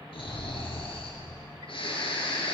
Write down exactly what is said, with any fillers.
(no speech)